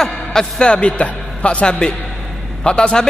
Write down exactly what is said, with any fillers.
as-sabitah, hak sabit. Hak tak sabit